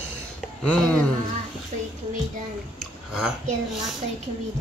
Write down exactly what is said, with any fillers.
Mmm. Get a lot so it can be done. Huh? Get a lot so it can be done.